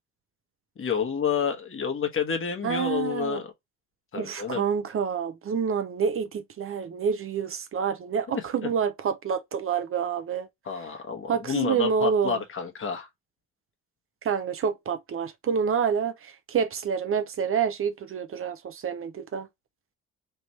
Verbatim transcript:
Yolla, yolla kaderim He. yolla. Tabii Of canım. kanka, bununla ne edit'ler, ne reels'lar, ne akımlar patlattılar be abi. A, ama Haksız bununla mıyım da patlar oğlum? kanka. Kanka çok patlar. Bunun hâlâ caps'leri maps'leri her şeyi duruyordur ha sosyal medyada.